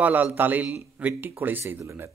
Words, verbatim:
தலையில் வெட்டி கொலை செய்துள்ளனர்.